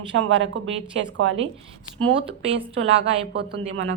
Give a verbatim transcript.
నిమిషం వరకు బీట్ చేసుకోవాలి. స్మూత్ పేస్ట్ లాగా అయిపోతుంది మనకు.